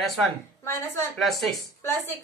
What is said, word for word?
Minus one. Minus one. Plus six. Plus six.